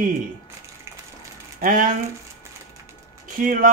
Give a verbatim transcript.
and kilo